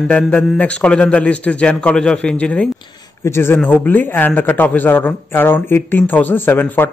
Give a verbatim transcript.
And then the next college on the list is Jain College of Engineering, which is in Hubli, and the cutoff is around around eighteen thousand seven hundred forty.